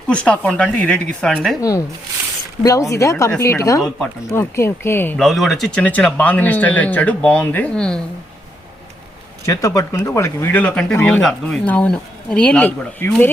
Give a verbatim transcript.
ఎక్కువ స్టాక్ కొంటే ఈ రేట్ కి ఇస్తా అండి బ్లౌజ్ ఇదా కంప్లీట్ గా ఓకే ఓకే బ్లౌజ్ కూడా వచ్చి చిన్న చిన్న బాందిని స్టైల్ లో ఇచ్చాడు బాగుంది చేత్తో పట్టుకుంటే వాళ్ళకి వీడియోలో కంటే రియల్ గా అర్థమైంది అవును రియల్లీ